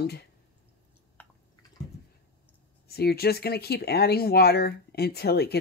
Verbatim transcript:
So you're just going to keep adding water until it gets